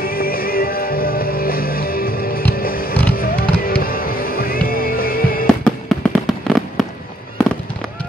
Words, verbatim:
(no speech)